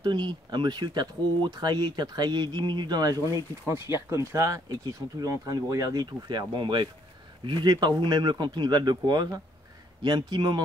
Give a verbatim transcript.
Tony, un monsieur qui a trop travaillé, qui a travaillé dix minutes dans la journée, qui transfère comme ça et qui sont toujours en train de vous regarder tout faire. Bon bref, jugez par vous-même le camping Val de Coise. Il y a un petit moment